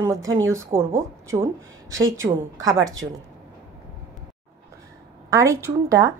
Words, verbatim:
এর মধ্যে আমি ইউজ করব চুন, সেই চুন খাবার চুন। আর এই চুনটা